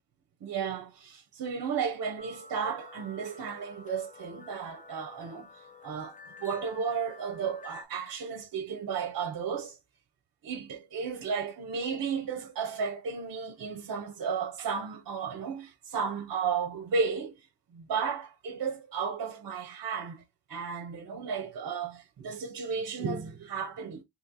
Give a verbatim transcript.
Yeah. So, you know, like when we start understanding this thing that, uh, you know, uh, whatever uh, the uh, action is taken by others, it is like maybe it is affecting me in some uh, some uh, you know some uh, way, but it is out of my hand. And you know like uh, the situation is happening,